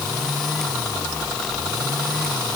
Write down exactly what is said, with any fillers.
(no speech)